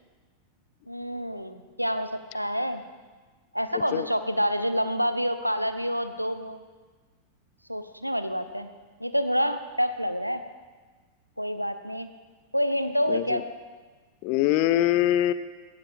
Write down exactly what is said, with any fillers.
हम्म, क्या हो सकता है? ऐसा कौन सोचो। सा चौकीदार है जो लंबा भी हो, काला भी हो, और दो? सोचने वाली बात है। ये तो थोड़ा टफ लग रहा है। कोई बात नहीं। कोई हिंट दो यार, मुझे। हम्म